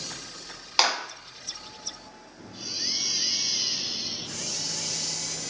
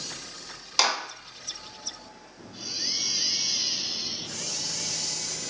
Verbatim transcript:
(no speech)